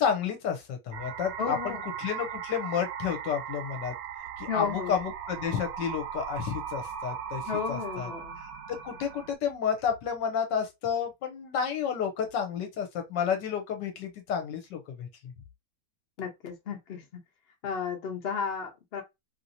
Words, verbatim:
चांगलीच असतात अहो. आता हो, आपण हो. कुठले ना कुठले मत ठेवतो आपल्या मनात, की हो, हो. अमुक-अमुक प्रदेशातली लोकं अशीच असतात, हो, तशीच हो, असतात. हो. तर कुठे-कुठे ते मत आपल्या मनात असतं, पण नाही हो लोकं चांगलीच असतात. मला जी लोकं भेटली ती चांगलीच लोकं भेटली. नक्कीच, नक्कीच. अ, तुमचा हा प्र